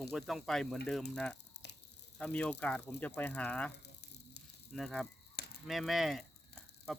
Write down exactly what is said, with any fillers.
ผมก็ต้องไปเหมือนเดิมนะถ้ามีโอกาสผมจะไปหานะครับแม่แม่ป้า